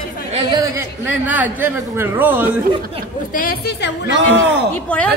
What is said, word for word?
El día de que no hay nada, Cheme con el rojo. Ustedes sí se burlan no. de mí. Y por eso